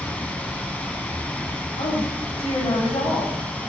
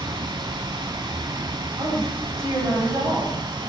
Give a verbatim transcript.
Oh, dear, not at all.